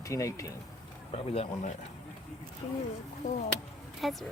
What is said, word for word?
eighteen eighteen. Probably that one there. Ooh, cool. That's